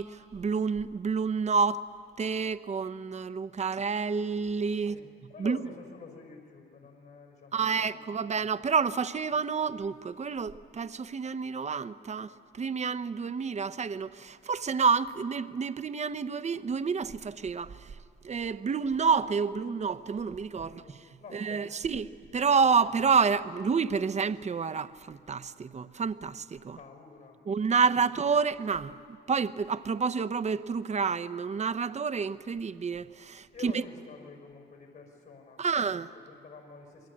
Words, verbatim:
Blu, Blu Notte con Lucarelli. Blu... Ah, ecco, vabbè, no, però lo facevano, dunque, quello penso fine anni novanta, primi anni duemila, sai che no, forse no, anche nel- nei primi anni duemila si faceva. Eh, Blu Note o Blu Notte, mo non mi ricordo. Eh, sì, però, però era- lui per esempio era fantastico, fantastico. Un narratore, no, poi a proposito proprio del true crime, un narratore incredibile. Ti met- Ah!